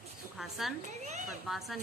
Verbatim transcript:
सुखासन, पद्मासन